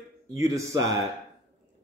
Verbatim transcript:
you decide